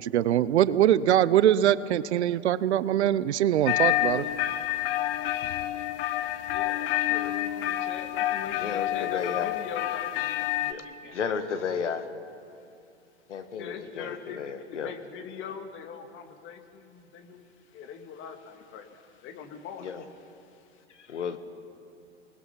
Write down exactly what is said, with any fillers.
together. What, what, is, God, what is that cantina you're talking about, my man? You seem to want to talk about it. Generative A I. Cantina is generative A I. They make videos, they hold conversations, they do, yeah, they do a lot of things right now. They're going to do more. Yeah. Well,